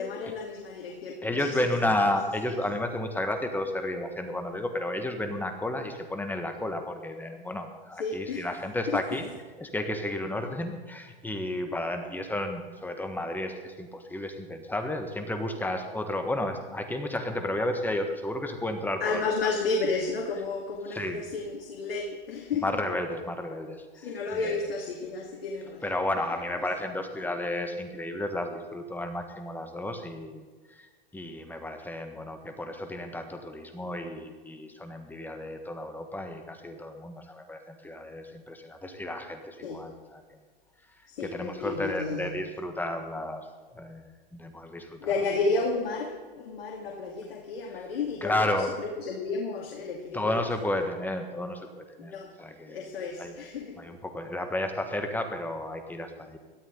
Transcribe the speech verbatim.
van en la misma dirección. Ellos ven una... ellos A mí me hace mucha gracia y todos se ríen la gente cuando lo digo, pero ellos ven una cola y se ponen en la cola porque, bueno, aquí ¿sí? Si la gente está aquí es que hay que seguir un orden y, para, y eso, sobre todo en Madrid, es, es imposible, es impensable. Siempre buscas otro... Bueno, aquí hay mucha gente, pero voy a ver si hay otro. Seguro que se puede entrar por... Además más libres, ¿no? Como, como una sí. gente sin, sin ley. Más rebeldes, más rebeldes. Sí, no lo había visto así, quizás sí tiene razón. Pero bueno, a mí me parecen dos ciudades increíbles, las disfruto al máximo las dos y... Y me parecen, bueno, que por eso tienen tanto turismo y, y son envidia de toda Europa y casi de todo el mundo. O sea, me parecen ciudades impresionantes y la gente es igual. O sea, que, sí, que tenemos suerte de, de disfrutarlas, eh, de poder disfrutar. Y añadiría un mar, un mar, una playita aquí a Madrid y claro, tendríamos el equilibrio. Todo no se puede tener, todo no se puede tener. No, o sea, que eso es. Hay, hay un poco, la playa está cerca, pero hay que ir hasta ahí.